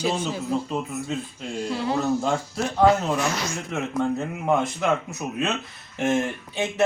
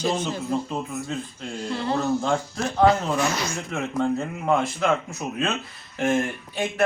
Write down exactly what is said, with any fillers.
yüzde on dokuz nokta otuz bir e, oranında arttı. Aynı oranda ücretli öğretmenlerin maaşı da artmış oluyor. E, ekler